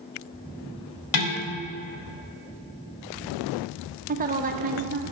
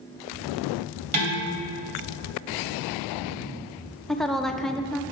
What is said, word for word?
I thought all that kind of stuff.